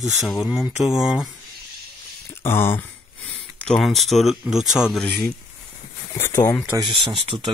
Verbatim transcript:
To jsem odmontoval a tohle to docela drží v tom, takže jsem to tak